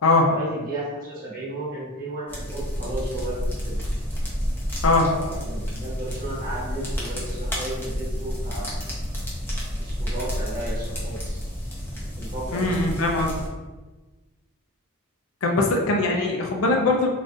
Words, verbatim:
اه. دلوقتي الدقيقة خمسة وسبعين وهو كان اتنين واحد، قلت خلاص هو هياخد الفرقة. اه. برشلونة اتعادلت وإسرائيل كسبوا فالصداع كان لا يسقط. فاهم قصدك. كان بس كان يعني خد بالك برضه